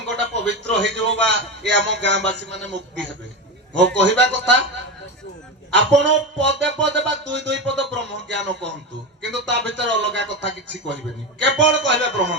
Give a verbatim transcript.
गोटा पवित्र हो आम गाँवासी मैंने मुक्ति हे मो कहवा कथा आपण पदे पदे बा दुई दुई पद ब्रह्म ज्ञान कहतु किंतु ता भीतर अलग कथा किछि कहबेनी केवल कहबे ब्रह्म